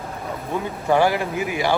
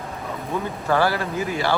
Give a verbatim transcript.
ಭೂಮಿ ತಳಗಡೆ ನೀರು ಯಾವ